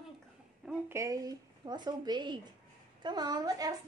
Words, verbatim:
Okay. What's so big? Come on, what else?